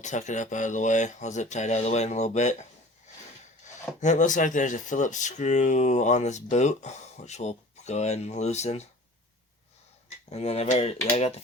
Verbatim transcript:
tuck it up out of the way. I'll zip tie it out of the way in a little bit. And it looks like there's a Phillips screw on this boot, which we'll go ahead and loosen. And then I've already, I got the